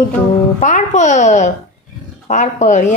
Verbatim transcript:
Tuh, purple. Purple ya.